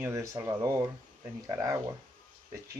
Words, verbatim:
de El Salvador, de Nicaragua, de Chile.